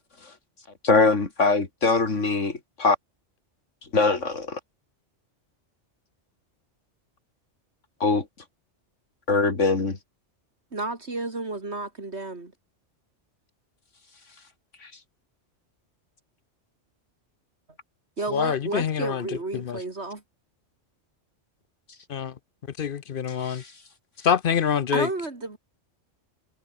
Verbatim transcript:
Turn ai torni pa... No, no, no, no, no. Hope, urban. Nazism was not condemned. Yo, wow, let, you've been hanging around too much. Off. No, we're keeping him on. Stop hanging around Jake.